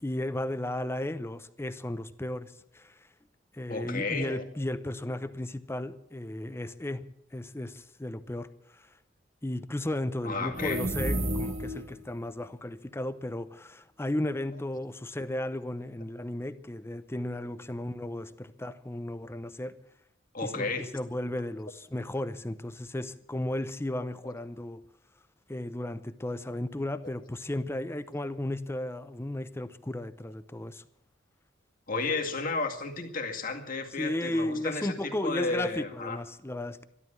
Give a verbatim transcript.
y va de la A a la E, los E son los peores. Eh, Ok. y, y el, y el personaje principal eh, es E, es, es de lo peor. Y incluso dentro del Ah, ok. grupo de los E, como que es el que está más bajo calificado, pero hay un evento o sucede algo en, en el anime que de- tiene algo que se llama un nuevo despertar, un nuevo renacer, y Ok. se, y se vuelve de los mejores. Entonces es como él sí va mejorando eh, durante toda esa aventura, pero pues siempre hay, hay como alguna historia, una historia oscura detrás de todo eso. Oye, suena bastante interesante, fíjate, me Sí, gustan es un ese poco, tipo y es de... gráfico Ajá. además, la verdad es que